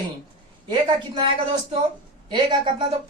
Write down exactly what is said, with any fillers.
ए का कितना आएगा दोस्तों, ए का कितना, तो